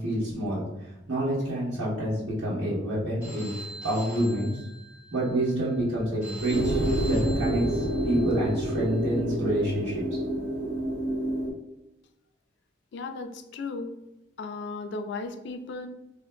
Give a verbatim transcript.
feel small. Knowledge can sometimes become a weapon in arguments, but wisdom becomes a bridge that connects people and strengthens relationships. Yeah, that's true. Uh, the wise people